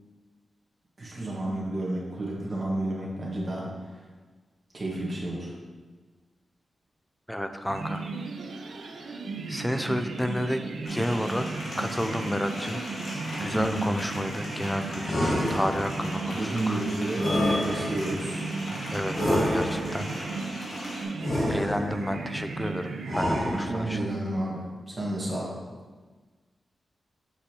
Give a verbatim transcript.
güçlü zamanları görmek, kudretli zamanları görmek bence daha keyifli bir şey olur. Evet kanka. Senin söylediklerine de genel olarak katıldım Berat'cığım. Güzel bir konuşmaydı. Genel kültür, tarih hakkında konuştuk. Evet, böyle gerçekten eğlendim ben. Teşekkür ederim. Ben de konuştuğun için. Sen de sağ ol.